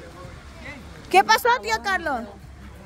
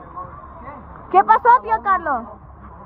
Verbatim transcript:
¿Qué pasó, tío Carlos?